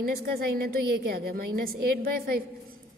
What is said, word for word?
Minus का sign है तो ये क्या आ गया, माइनस एट बाई फाइव।